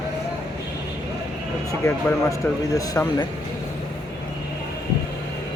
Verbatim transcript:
হচ্ছে কি একবারে মাস্টার ব্রিজের সামনে।